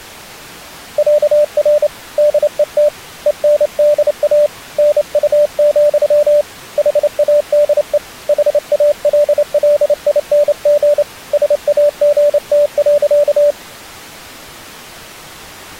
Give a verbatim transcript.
(no speech)